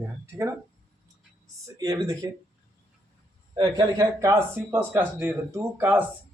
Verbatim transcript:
ठीक है ना, ये भी देखिए क्या लिखा है, कास C plus cos D, two cos